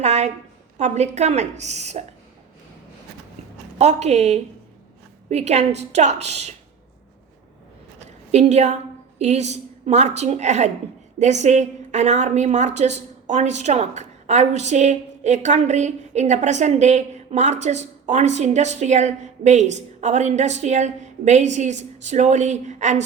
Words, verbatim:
like public comments. Okay, we can start. India is marching ahead. They say an army marches on its stomach. I would say a country in the present day marches on its industrial base. Our industrial base is slowly and